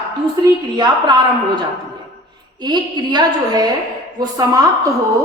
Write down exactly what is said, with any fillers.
दूसरी क्रिया प्रारंभ हो जाती है। एक क्रिया जो है वो समाप्त हो